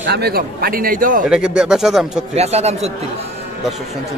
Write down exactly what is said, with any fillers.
দামে কম, পাটি নাই তো। এটা কি বেচা দাম ছত্রিশ? বেচা দাম ছত্রিশ। দর্শক শুনছেন